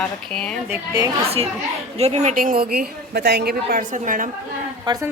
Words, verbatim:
रखे हैं, देखते हैं किसी जो भी मीटिंग होगी बताएंगे भी पार्षद मैडम। पार्षद